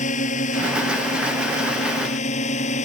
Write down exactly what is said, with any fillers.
(no speech)